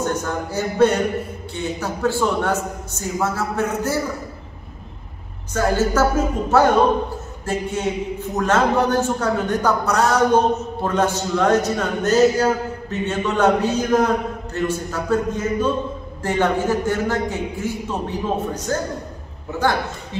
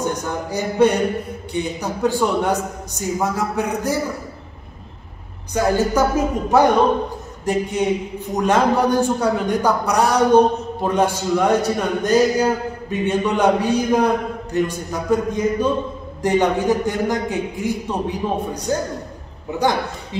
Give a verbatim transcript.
César, es ver que estas personas se van a perder. O sea, él está preocupado de que fulano anda en su camioneta Prado por la ciudad de Chinandega, viviendo la vida, pero se está perdiendo de la vida eterna que Cristo vino a ofrecer, ¿verdad? Y